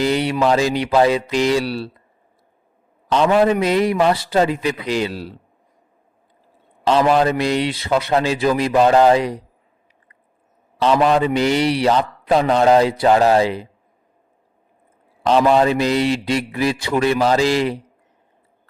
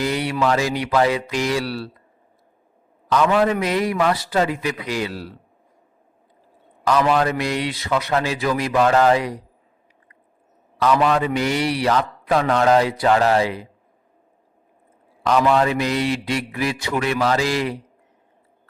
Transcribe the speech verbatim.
এই মারেনি পায়ে তেল, আমার মেয়েই মাস্টারিতে ফেল। আমার মেয়েই শ্মশানে জমি বাড়ায়, আমার মেয়েই আত্মা নাড়ায় চাড়ায়। আমার মেয়েই ডিগ্রি ছুঁড়ে মারে,